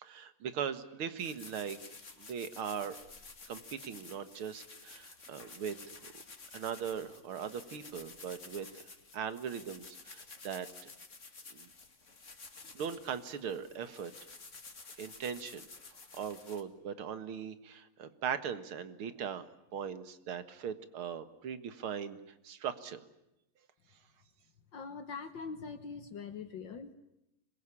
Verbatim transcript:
because they feel like they are competing not just uh, with another or other people, but with algorithms that don't consider effort, intention, or growth, but only uh, patterns and data points that fit a predefined structure. Uh, that anxiety is very real.